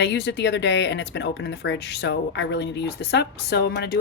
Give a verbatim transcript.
I used it the other day and it's been open in the fridge, so I really need to use this up. So I'm gonna do